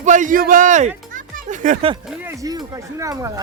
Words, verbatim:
ભાઈ ગયું ભાઈ જીએ જીયું કઈ સુના મળે